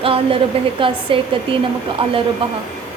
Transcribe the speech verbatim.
Allah Rabbaha ka se kati namaka Allah Rabbaha